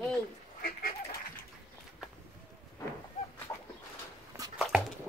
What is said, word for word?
Hey.